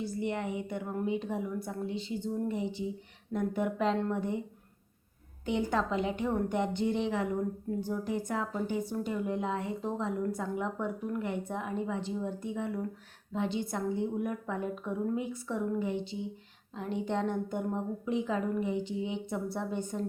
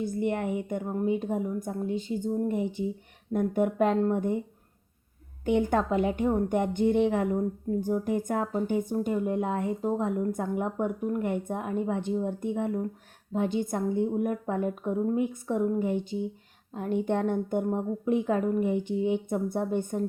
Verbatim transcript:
शिजली आहे तर मग मीठ घालून चांगली शिजवून घ्यायची. नंतर पॅनमध्ये तेल तापायला ठेवून त्यात जिरे घालून जो ठेचा आपण ठेचून ठेवलेला आहे तो घालून चांगला परतून घ्यायचा आणि भाजीवरती घालून भाजी चांगली उलटपालट करून मिक्स करून घ्यायची. आणि त्यानंतर मग उकळी काढून घ्यायची. एक चमचा बेसन